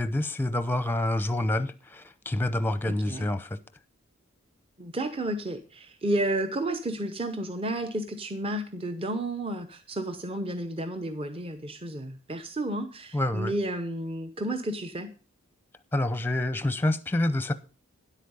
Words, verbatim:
L'idée, c'est d'avoir un journal qui m'aide à m'organiser, OK. en fait. D'accord, OK. Et heu, comment est-ce que tu le tiens ton journal? Qu'est-ce que tu marques dedans? Heu, sans forcément bien évidemment dévoiler, heu, des choses, heu, perso, hein. Ouais, ouais, ouais. Mais, hem, comment est-ce que tu fais? Alors j'ai je me suis inspiré de ça